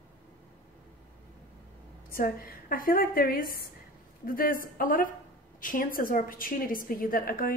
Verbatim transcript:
So I feel like there is, there's a lot of chances or opportunities for you that are going